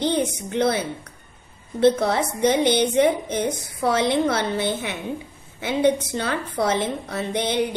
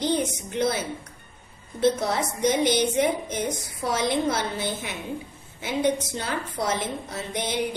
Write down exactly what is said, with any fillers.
is glowing because the laser is falling on my hand and it's not falling on the L E D.